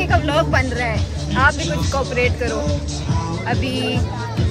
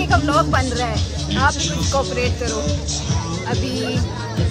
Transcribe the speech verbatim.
का व्लॉग बन रहा है, आप भी कुछ कोऑपरेट करो। अभी